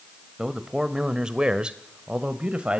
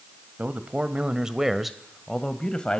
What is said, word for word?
So the poor milliner's wares, although beautified